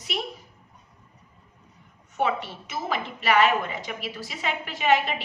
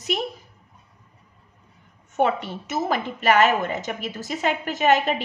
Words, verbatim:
C fourteen, to multiply हो रहा है, जब ये दूसरी साइड पे जाएगा